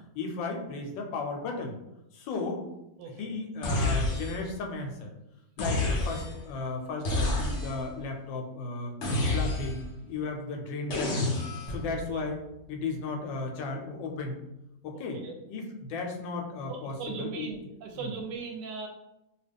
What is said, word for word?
if I press the power button. So he uh, generates some answer. Like first, uh, first the laptop uh, plugged. You have the drain battery, so that's why it is not uh, char- open. Okay, Okay. if that's not uh, So, so you possible, mean, so you mean uh,